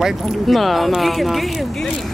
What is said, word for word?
Wife, don't do it. No, no, no. Get him, get him, get him.